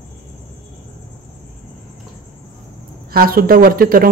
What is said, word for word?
हा सुद्धा वरती तरंग